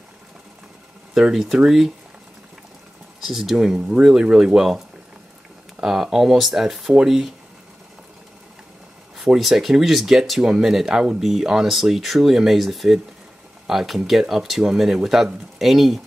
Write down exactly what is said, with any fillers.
thirty-three. This is doing really, really well. Uh, almost at forty, forty seconds. Can we just get to a minute? I would be honestly truly amazed if it uh, can get up to a minute without any